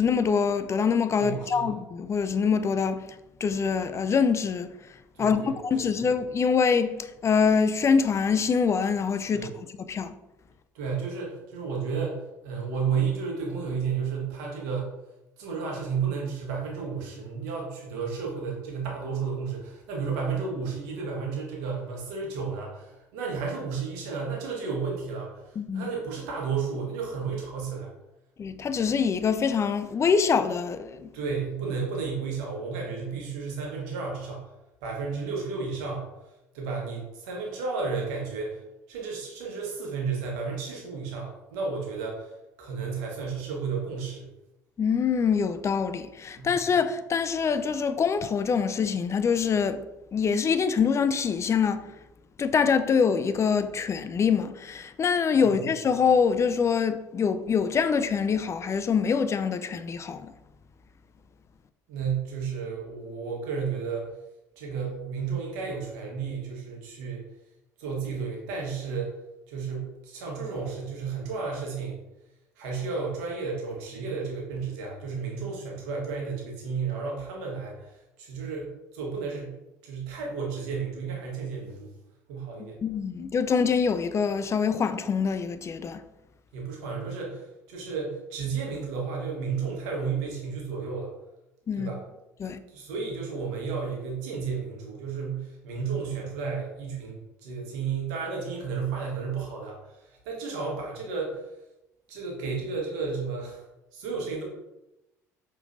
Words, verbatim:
那么多得到那么高的教育，或者是那么多的，就是呃认知，然后他可能只是因为呃宣传新闻，然后去投这个票。对啊，就是就是我觉得，嗯，我唯一就是对公投有意见，就是他这个这么重大的事情不能只是百分之五十，你要取得社会的这个大多数的共识。那比如说百分之五十一对百分之这个什么四十九呢？那你还是五十一胜啊，那这个就有问题了，那就不是大多数，那就很容易吵起来。对，他只是以一个非常微小的，对，不能不能以微小，我感觉就必须是三分之二至少，百分之六十六以上，对吧？你三分之二的人感觉，甚至甚至四分之三，百分之七十五以上，那我觉得可能才算是社会的共识。嗯，有道理。但是但是就是公投这种事情，它就是也是一定程度上体现了，就大家都有一个权利嘛。那有些时候就是说有有这样的权利好，还是说没有这样的权利好呢？那就是我个人觉得，这个民众应该有权利，就是去做自己的决但是就是像这种事，就是很重要的事情，还是要有专业的这种职业的这个政治家，就是民众选出来专业的这个精英，然后让他们来去就是做，不能是就是太过直接民主，应该还是间接民主会好一点。嗯，就中间有一个稍微缓冲的一个阶段。也不是好像说是就是直接民主的话，就民众太容易被情绪左右了，对嗯，吧？对。所以就是我们要有一个间接民主，就是民众选出来一群这个精英，当然那精英可能是坏的，可能是不好的，但至少把这个这个给这个这个什么所有事情都